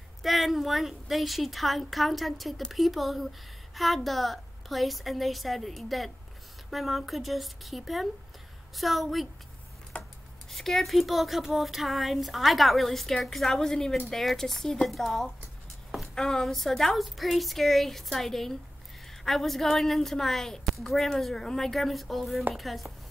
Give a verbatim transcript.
Then one day she t- contacted the people who had the place, and they said that my mom could just keep him. So we scared people a couple of times. I got really scared because I wasn't even there to see the doll. Um, so that was pretty scary, exciting. I was going into my grandma's room, my grandma's old room, because